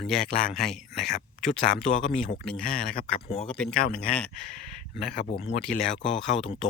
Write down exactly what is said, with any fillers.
แยกล่างให้นะครับชุดสามตัวก็มีหกหนึ่งห้านะครับกับหัวก็เป็นเก้าหนึ่งห้านะครับผมงวดที่แล้วก็เข้าตรง